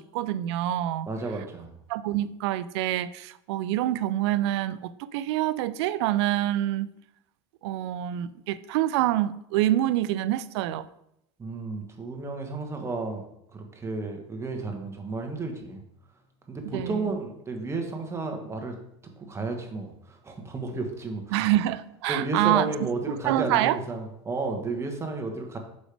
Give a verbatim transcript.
있거든요. 맞아, 맞아. 그러다 보니까 이제 '어 이런 경우에는 어떻게 해야 되지?'라는 어 이게 항상 의문이기는 했어요. 음 두 명의 상사가 그렇게 의견이 다르면 정말 힘들지. 근데 네. 보통은 내 위에 상사 말을 듣고 가야지 뭐. 방법이 없지 뭐. 내 위에 아 사람이 뭐 어디로 직속 가지 않는 상사요? 이상 어 내 위에 사람이 어디로 갔